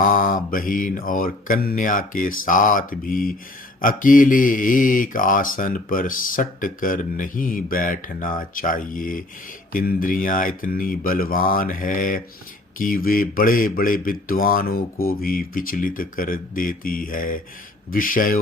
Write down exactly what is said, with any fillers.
माँ, बहन और कन्या के साथ भी अकेले एक आसन पर सट कर नहीं बैठना चाहिए। इंद्रियां इतनी बलवान है कि वे बड़े बड़े विद्वानों को भी विचलित कर देती है। विषयों